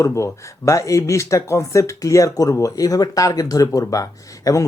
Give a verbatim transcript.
করব বা এই বিশটা কনসেপ্ট ক্লিয়ার করব, এইভাবে টার্গেট ধরে পড়বা এবং